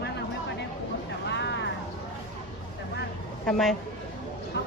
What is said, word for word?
ว่าเราไม่ค่อยได้โพสแต่ว่าแต่ว่าทำไม